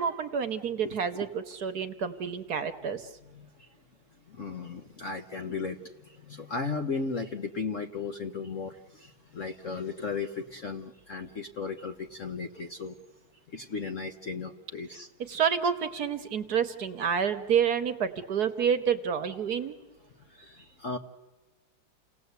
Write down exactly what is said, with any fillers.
open to anything that has a good story and compelling characters. Mm, I can relate. So I have been like dipping my toes into more like uh, literary fiction and historical fiction lately. So it's been a nice change of pace. Historical fiction is interesting. Are there any particular period that draw you in?